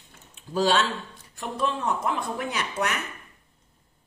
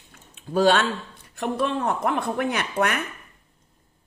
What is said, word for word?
Vừa ăn, không có ngọt quá mà không có nhạt quá.